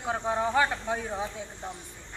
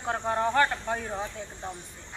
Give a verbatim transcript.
करकराहट भई रहत एकदम से।